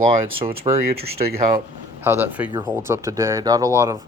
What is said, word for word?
line. So it's very interesting how, how that figure holds up today. Not a lot of